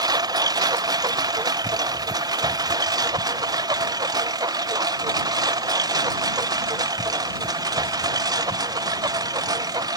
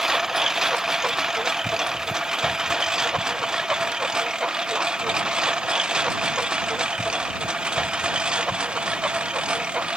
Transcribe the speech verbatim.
(no speech)